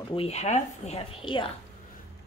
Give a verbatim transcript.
What do we have? We have here